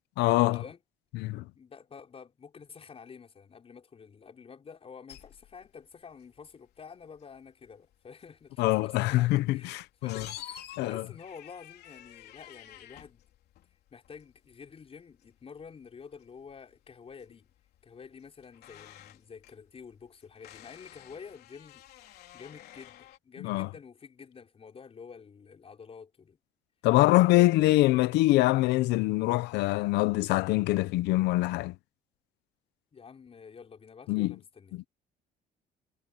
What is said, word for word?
اه. تمام. مم. ب... ب... ب... ممكن اسخن عليه مثلا قبل ما ادخل ال- قبل ما ابدا. هو ما ينفعش تسخن، انت بتسخن على المنفصل وبتاع، انا بقى انا كده بقى ف- لازم اه. اسخن عليه. ف... اه. فبحس اه. ان هو والله العظيم يعني، لا يعني الواحد محتاج غير الجيم يتمرن رياضة اللي هو كهواية ليه. كهواية ليه مثلا زي ال... زي الكاراتيه والبوكس والحاجات دي، مع ان كهواية الجيم جامد جدا جامد اه. جدا ومفيد جدا في موضوع اللي هو ال- العضلات وال... طب هنروح بعيد ليه؟ ما تيجي يا عم ننزل نروح آه، نقضي ساعتين كده في الجيم ولا حاجة. يا عم يلا بينا، ابعتلي وانا ي- مستنيك.